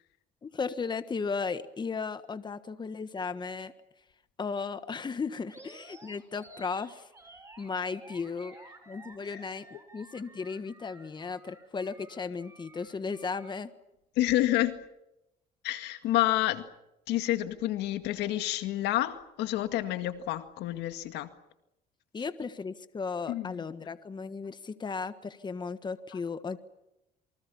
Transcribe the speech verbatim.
Fortunativo, io ho dato quell'esame, ho detto prof, mai più, non ti voglio neanche più sentire in vita mia per quello che ci hai mentito sull'esame. Ma ti sei, quindi preferisci là o secondo te è meglio qua come università? Io preferisco a Londra come università perché è molto più